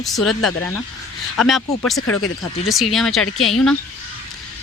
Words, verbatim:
खूबसूरत लग रहा है ना। अब मैं आपको ऊपर से खड़े होकर दिखाती हूँ। जो सीढ़ियाँ मैं चढ़ के आई हूँ ना,